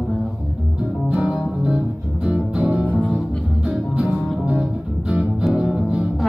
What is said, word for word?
(no speech)